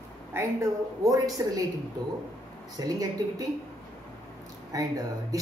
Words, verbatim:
and uh, or it's relating to selling activity and uh,